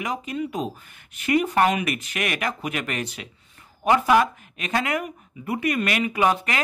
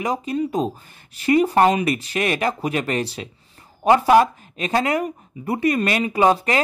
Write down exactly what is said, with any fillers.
কিন্তু she found it, সে এটা খুঁজে পেয়েছে। অর্থাৎ এখানে দুটি মেন ক্লজকে